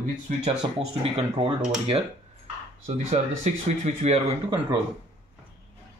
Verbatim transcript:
which which are supposed to be controlled over here. So these are the six switches which we are going to control.